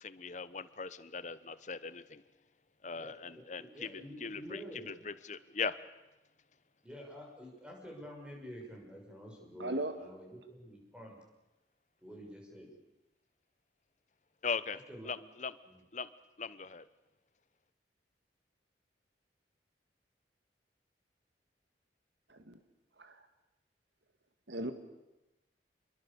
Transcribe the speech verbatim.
think we have one person that has not said anything, uh, and and keep it keep it brief, keep it brief too. Yeah. Yeah. Uh, after that, maybe I can I can also go. Hello. Uh, I just want to respond to what you just said. Oh, okay. Lump, lump, lump, lump. Go ahead. Hello.